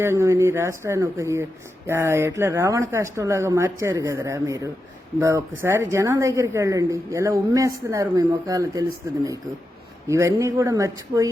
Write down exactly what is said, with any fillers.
విని రాష్ట్రాన్ని ఒక ఎట్లా రావణ కాష్టంలాగా మార్చారు కదరా మీరు. ఒక్కసారి జనం దగ్గరికి వెళ్ళండి, ఎలా ఉమ్మేస్తున్నారు మీ ముఖాలు తెలుస్తుంది మీకు. ఇవన్నీ కూడా మర్చిపోయి